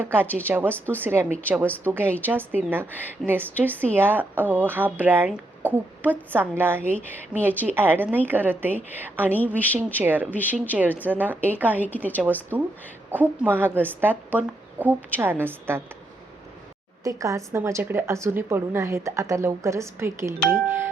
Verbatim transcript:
काचेच्या वस्तू, सिरॅमिकच्या वस्तू घ्यायच्या असतील ना, नेस्टेसिया हा ब्रँड खूपच चांगला आहे. मी याची ॲड नाही करत आहे. आणि विशिंग चेअर विशिंग चेअरचं ना एक आहे की त्याच्या वस्तू खूप महाग असतात पण खूप छान असतात. ते काच ना माझ्याकडे अजूनही पडून आहेत, आता लवकरच फेकेल मी.